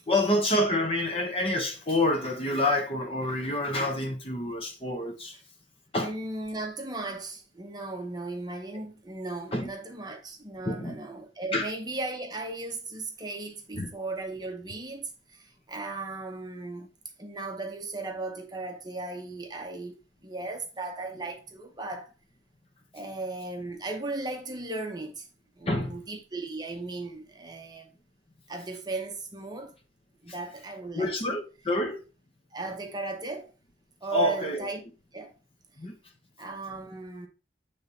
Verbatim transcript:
Well, not soccer. I mean, any, any sport that you like, or, or you're not into uh, sports. Mm, not too much. No, no. Imagine, no, not too much. No, no, no. Uh, maybe I I used to skate before a little bit. Um, Now that you said about the karate, I I yes, that I like to, but um, I would like to learn it mm, deeply. I mean, um a defense mode that I would like Which to. one? Sorry. Uh, the karate or Oh, okay. type, yeah. Mhm. Um,